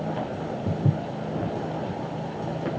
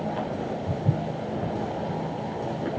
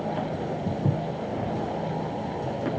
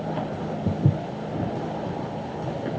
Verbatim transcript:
(no speech)